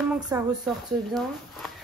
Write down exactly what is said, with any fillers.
Vraiment que ça ressorte bien.